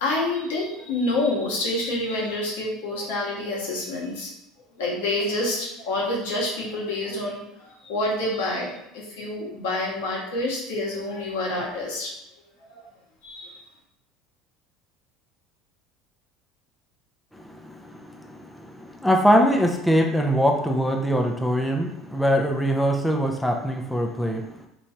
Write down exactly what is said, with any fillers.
I didn't know stationery vendors give personality assessments. Like they just always judge people based on what they buy. If you buy markers, they assume you are artist. I finally escaped and walked toward the auditorium where a rehearsal was happening for a play.